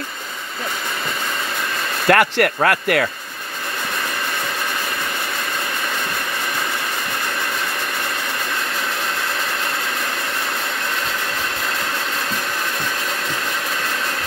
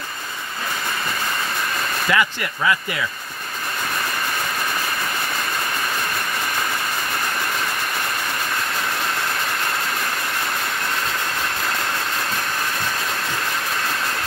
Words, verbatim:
That's it, right there.